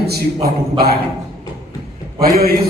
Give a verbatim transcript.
nchi watukubali. Kwa hiyo hizo